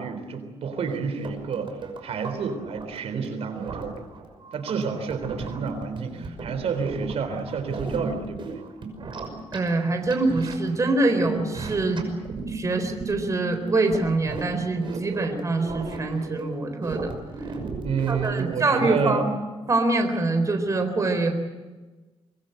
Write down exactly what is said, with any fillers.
就不会允许一个孩子来全职当儿童，他至少是有他的成长环境，还是要去学校，还是要接受教育的，对不对？呃，还真不是，真的有是学就是未成年，但是基本上是全职模特的。嗯，他的教育方方面可能就是会